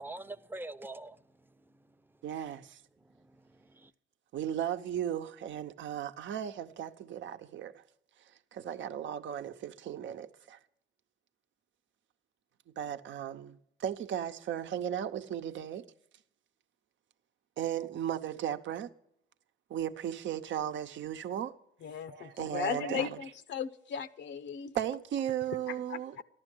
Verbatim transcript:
on the prayer wall. Yes. We love you. And uh, I have got to get out of here because I got to log on in fifteen minutes. But um, thank you guys for hanging out with me today. And Mother Deborah, we appreciate y'all as usual. Yes. And, Congratulations, uh, Coach Jackie. Thank you.